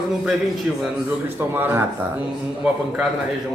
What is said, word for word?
no preventivo, né? No jogo eles tomaram ah, tá. um, uma pancada na região